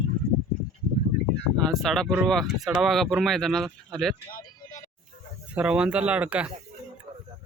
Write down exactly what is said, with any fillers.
आज साडापूर्वा साडावाघापूर मैदानात आलेत सर्वांचा लाडका